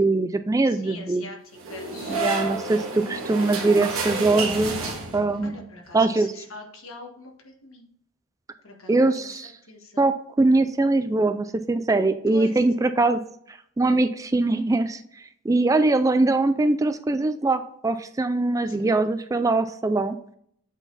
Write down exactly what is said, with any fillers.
japoneses Sim, e asiáticas. yeah, não sei se tu costumas ir a essas lojas, hum, Olha, por às acaso não sei se vezes. há aqui alguma para mim. Por acaso não Eu tenho certeza. só conheço em Lisboa, vou ser sincera, e Pois, tenho por acaso um amigo chinês e olha, ele ainda ontem me trouxe coisas de lá, ofereceu-me umas guiosas, foi lá ao salão